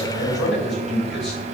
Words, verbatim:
animatronic, which you can